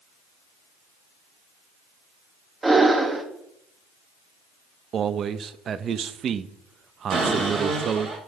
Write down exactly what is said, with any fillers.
Always at his feet hops a little toad.